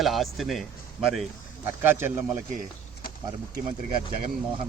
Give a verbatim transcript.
ఆస్తిని మరి అక్కా చెల్లెమ్మలకి మరి ముఖ్యమంత్రి గారు జగన్మోహన్